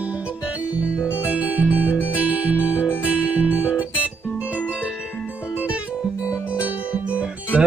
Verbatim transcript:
(no speech)